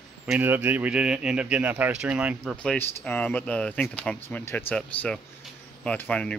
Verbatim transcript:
we ended up we did end up getting that power steering line replaced, um, but the, I think the pumps went tits up, so we'll have to find a new